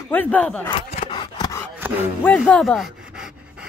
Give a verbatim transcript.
Where's Baba? Where's Baba?